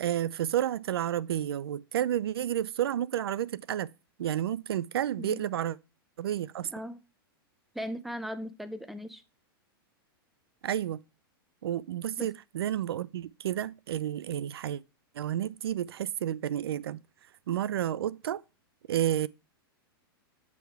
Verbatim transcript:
آه، في سرعة العربية والكلب بيجري بسرعة، ممكن العربية تتقلب. يعني ممكن كلب يقلب عربية أصلا. اه، لان فعلا عظم الكلب بيبقى ناشف. أيوة. بس وبصي زي ما بقول لك كده، ال- الحيوانات دي بتحس بالبني آدم. مرة قطة، آه،